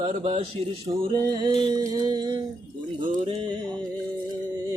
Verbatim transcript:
তার বাঁশির সুরে বন্ধুরে